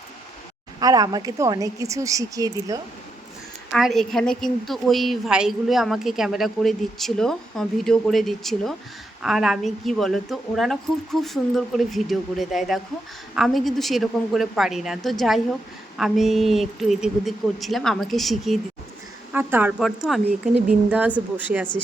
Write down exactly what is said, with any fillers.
আর আমাকে তো অনেক কিছু শিখিয়ে দিল। আর এখানে কিন্তু ওই ভাইগুলো আমাকে ক্যামেরা করে দিচ্ছিল, ভিডিও করে দিচ্ছিল। আর আমি কি বলো তো, ওরা না খুব খুব সুন্দর করে ভিডিও করে দেয়, দেখো আমি কিন্তু সেরকম করে পারি না। তো যাই হোক, আমি একটু এদিক ওদিক করছিলাম, আমাকে শিখিয়ে দিই। আর তারপর তো আমি এখানে বিন্দাস বসে আছি,